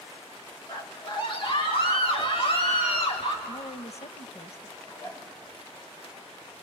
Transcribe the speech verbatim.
No, in the second case.